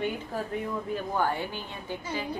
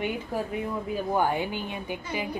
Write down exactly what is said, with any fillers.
wait कर रही हूँ, अभी वो आए नहीं हैं, देखते हैं कि